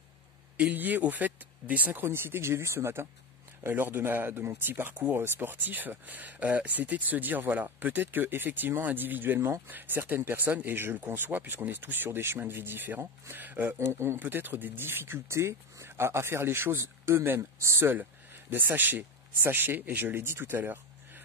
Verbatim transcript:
est lié au fait des synchronicités que j'ai vues ce matin euh, lors de, ma, de mon petit parcours sportif. Euh, c'était de se dire, voilà, peut-être que effectivement individuellement, certaines personnes, et je le conçois puisqu'on est tous sur des chemins de vie différents, euh, ont, ont peut-être des difficultés à, à faire les choses eux-mêmes, seuls. Mais sachez, sachez, et je l'ai dit tout à l'heure,